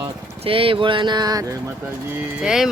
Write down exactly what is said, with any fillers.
જય ભોળાનાથ, જય માતાજી, જય